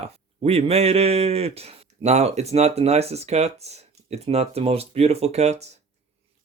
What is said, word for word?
We made it! Now, it's not the nicest cut, it's not the most beautiful cut,